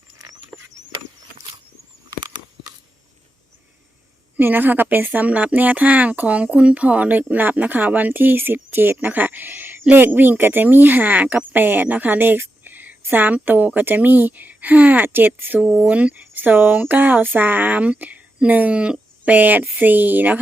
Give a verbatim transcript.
นี่นะคะก็เป็นสำหรับแนวทางของคุณพ่อลึกลับนะคะวันที่สิบเจ็ดนะคะเลขวิ่งก็จะมีห้ากับแปดนะคะเลขสามตัวก็จะมีห้าเจ็ดศูนย์สองเก้าสามหนึ่งแปดสี่นะคะ